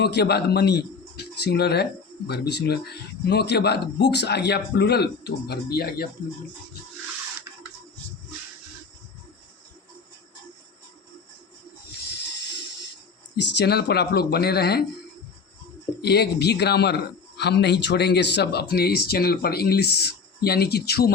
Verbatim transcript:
No के बाद money singular है, वर्ब भी सिंगुलर। नो के बाद बुक्स आ गया प्लूरल, तो वर्ब भी आ गया प्लूरल। इस चैनल पर आप लोग बने रहें, एक भी ग्रामर हम नहीं छोड़ेंगे, सब अपने इस चैनल पर इंग्लिश यानी कि छू